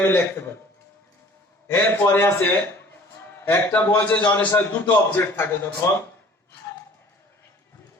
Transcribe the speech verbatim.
লিখতে পারি। এরপরে আছে একটা বয়সে জনের সাথে দুটো অবজেক্ট থাকে, যখন